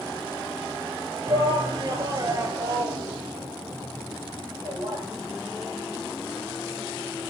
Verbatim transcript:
(no speech)